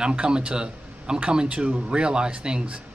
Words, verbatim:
I'm coming to I'm coming to realize things